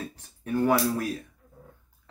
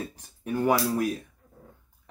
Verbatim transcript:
in one way.